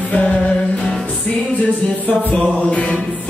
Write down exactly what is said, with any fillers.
Seems as if I'm falling